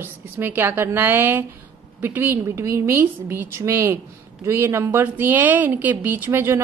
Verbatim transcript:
इसमें क्या करना है, बिटवीन, बिटवीन मीन्स बीच में, जो ये नंबर्स दिए हैं इनके बीच में जो